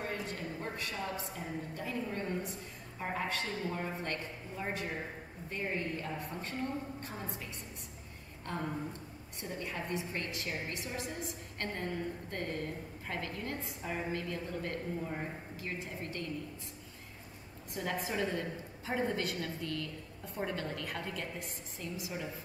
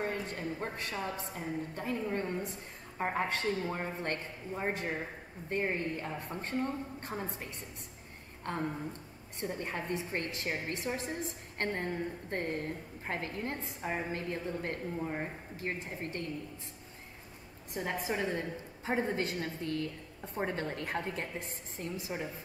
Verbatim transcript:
storage and workshops and dining rooms are actually more of like larger, very uh, functional common spaces. Um, so that we have these great shared resources, and then the private units are maybe a little bit more geared to everyday needs. So that's sort of the part of the vision of the affordability, how to get this same sort of